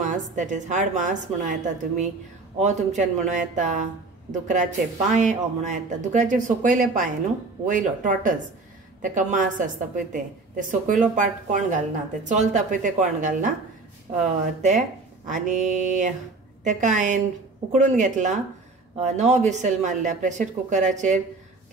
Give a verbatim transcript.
मांस that is हाड मांस म्हणूं येता तुमी, ओ तुमच्यान म्हणूं येता दुकराचे पांय ओ म्हणूं येता. दुकराचे सकयले पांय न्हू वयलो टॉटस तेका मांस आसता पळय ते ते सकयलो पार्ट कोण घालना, ते चलता पळय ते कोण घालना ते. आनी तेका हांवें उकडून घेतला. णव विसल मारल्या प्रेशर कुकराचेर